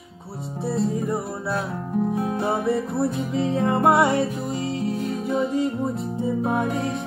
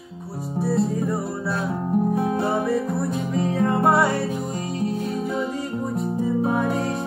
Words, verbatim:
খুঁজতে দিল না, তবে খুঁজবি আমায় তুই যদি বুঝতে পারিস।